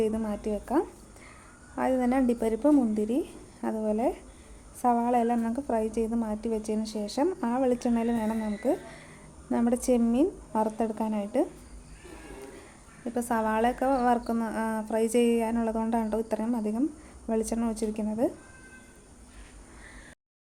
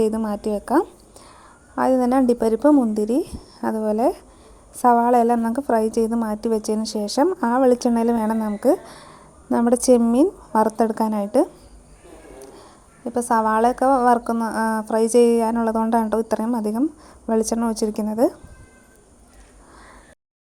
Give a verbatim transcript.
ചെയ്ത് മാറ്റി വെക്കാം. ആദ്യം തന്നെ അണ്ടിപ്പരിപ്പ്, മുന്തിരി, അതുപോലെ സവാള എല്ലാം നമുക്ക് ഫ്രൈ ചെയ്ത് മാറ്റി വെച്ചതിന് ശേഷം ആ വെളിച്ചെണ്ണയിൽ വേണം നമുക്ക് നമ്മുടെ ചെമ്മീൻ വറുത്തെടുക്കാനായിട്ട്. ഇപ്പോൾ സവാളയൊക്കെ വറുക്കുന്ന ഫ്രൈ ചെയ്യാനുള്ളത് കൊണ്ടാണ് കേട്ടോ ഇത്രയും അധികം വെളിച്ചെണ്ണ ഒഴിച്ചിരിക്കുന്നത്.